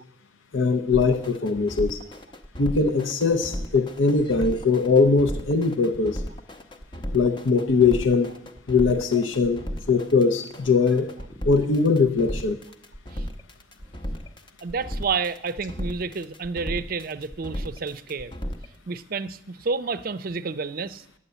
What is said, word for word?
and live performances. You can access it anytime for almost any purpose like motivation, relaxation, focus, joy, or even reflection. And that's why I think music is underrated as a tool for self care. We spend so much on physical wellness,